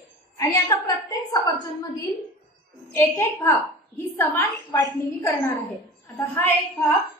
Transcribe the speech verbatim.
आणि आता प्रत्येक सफरचंद मधील एक एक भाग ही समान वाटणी मी करणार आहे. आता हा एक भाग